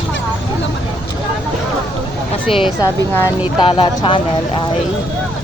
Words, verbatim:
Kasi sabi nga ni Tala Channel ay